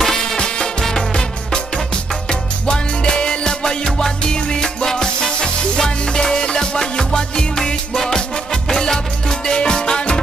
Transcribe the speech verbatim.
One day lover you are the weak boy. One day lover you are the weak boy. We love today and